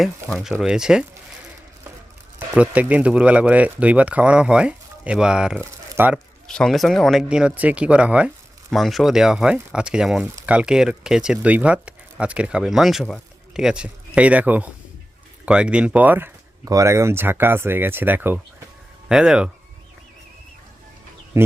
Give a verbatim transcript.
মাংস রয়েছে। প্রত্যেক দিন দুপুরবেলা করে দই ভাত খাওয়ানো হয়। এবার তার সঙ্গে সঙ্গে অনেক দিন হচ্ছে কি করা হয়, মাংসও দেওয়া হয়। আজকে যেমন কালকের খেয়েছে দই ভাত, আজকের খাবে মাংস ভাত, ঠিক আছে। এই দেখো কয়েকদিন পর ঘর একদম ঝাকাস হয়ে গেছে, দেখো হ্যাঁ দেখো